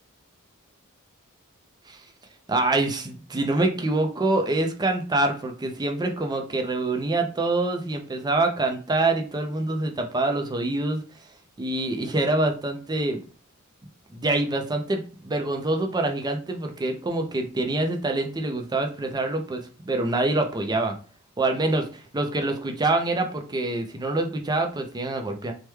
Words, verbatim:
Ay, si, si no me equivoco, es cantar, porque siempre como que reunía a todos y empezaba a cantar y todo el mundo se tapaba los oídos y, y era bastante, ya, y bastante vergonzoso para Gigante porque él como que tenía ese talento y le gustaba expresarlo, pues, pero nadie lo apoyaba. O al menos los que lo escuchaban era porque si no lo escuchaba, pues se iban a golpear.